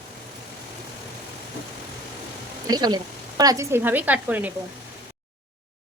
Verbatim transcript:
সেইভাবেই কাট করে নেব।